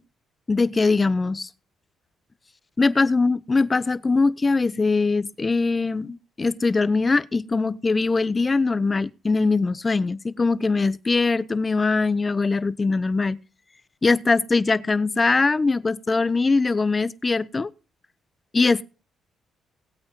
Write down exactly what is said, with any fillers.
de que, digamos, me pasó, me pasa como que a veces eh, estoy dormida y como que vivo el día normal en el mismo sueño, así como que me despierto, me baño, hago la rutina normal y hasta estoy ya cansada, me acuesto a dormir y luego me despierto y es